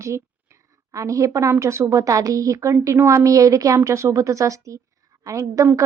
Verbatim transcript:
जी आणि हे पण आमच्या सोबत आली. ही कंटिन्यू आम्ही येईल की आमच्या सोबतच असती आणि एकदम